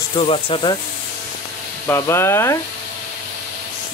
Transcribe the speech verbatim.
ছোট বাচ্চাটা বাবা